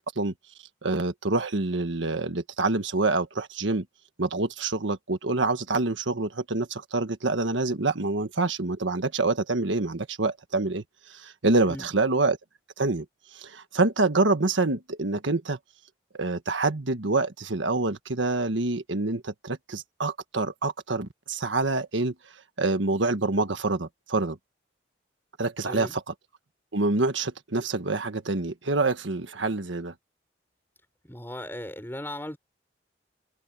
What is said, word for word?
أصلًا آآ تروح لل ل تتعلّم سواقة أو تروح gym مضغوط في شغلك وتقول أنا عاوز أتعلّم شغل وتحط لنفسك target لأ ده أنا لازم لأ ما هو ما ينفعش، ما أنت ما عندكش أوقات هتعمل إيه؟ ما عندكش وقت هتعمل إيه؟ إلا لو إمم. هتخلق له وقت دي حاجة تانية. فأنت جرّب مثلًا ت إنّك أنت آآ تحدد وقت في الأول كده لإن أنت تركّز أكتر، أكتر بس على ال آآ موضوع البرمجة فرضًا، فرضًا. ركّز عليها تمام. فقط، وممنوع تشتت نفسك بأي حاجة تانية، إيه رأيك في ال في حل زي ده؟ ما هو آآ اللي أنا عملته